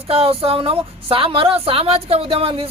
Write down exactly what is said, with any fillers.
అవసరం ఉన్నాము. మరో సామాజిక ఉద్యమాన్ని